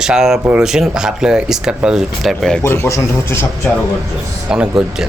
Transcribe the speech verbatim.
সারা পরে রয়েছেন হাফলে skirt palazzo টাইপের। পরে পোর্শনটা হচ্ছে সবচেয়ে আরো গর্জিয়াস, অনেক গর্জিয়াস।